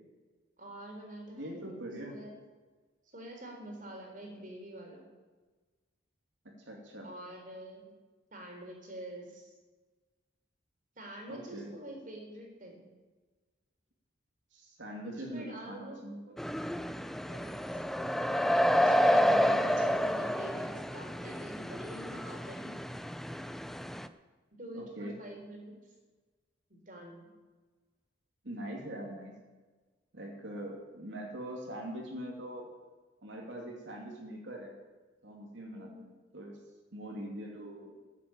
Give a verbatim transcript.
और बनाया था ये तो बढ़िया। सोया सोया चाप मसाला, वही ग्रेवी वाला। अच्छा अच्छा। और सैंडविचेस। ओके। सैंडविचेस तो भाई फेवरेट है। कुछ सैंडविचेस भी मेरे को डाल खाना दो। पसंद है। चलो बताती हूँ कैसे बनता है। Do it okay. For five minutes. Done. Nice है यार, नाइस। लाइक मैं तो सैंडविच में तो हमारे पास एक सैंडविच मेकर है, तो हम उसी में बनाते हैं, तो इट्स मोर इजियर टू